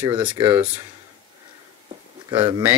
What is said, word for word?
See where this goes. Got a manual.